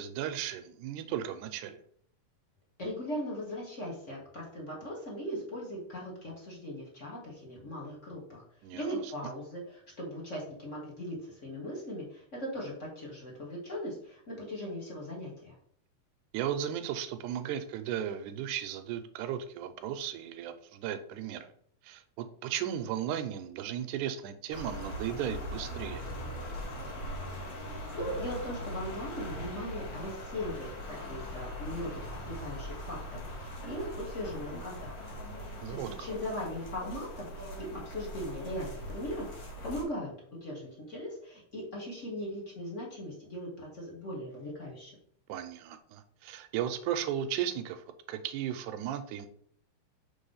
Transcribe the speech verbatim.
дальше, не только в начале. Регулярно возвращайся к простым вопросам и используй короткие обсуждения в чатах или малых группах. Делай Ясно. паузы, чтобы участники могли делиться своими мыслями. Это тоже поддерживает вовлеченность на протяжении всего занятия. Я вот заметил, что помогает, когда ведущий задают короткие вопросы или обсуждает примеры. Вот почему в онлайне даже интересная тема надоедает быстрее? Дело в том, что в онлайне внимание рассеивается из-за многих отвлекающих факторов и отслеживания контакта. Вот как. Чередование форматов и обсуждение реальных примеров помогают удерживать интерес, и ощущение личной значимости делает процесс более вовлекающим. Понятно. Я вот спрашивал участников, вот какие форматы